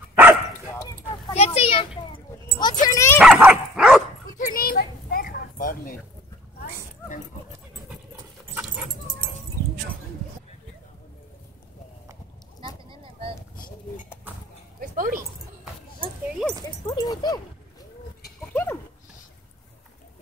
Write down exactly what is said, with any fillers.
Get to you. What's her name? What's her name? Barley. Nothing in there, bud. Where's Bodie? Look, there he is. There's Bodie right there.